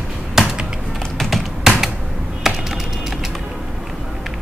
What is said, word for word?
(no speech)